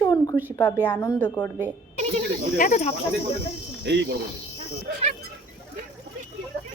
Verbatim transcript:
ভীষণ খুশি পাবে, আনন্দ করবে।